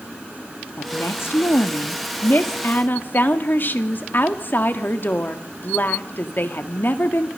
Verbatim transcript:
But next morning, Miss Anna found her shoes outside her door, black as they had never been